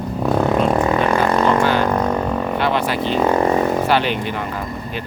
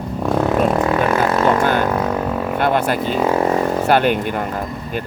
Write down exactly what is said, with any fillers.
เดินทางสะดวกมากคาวาซากิซาเล้งพี่น้องครับ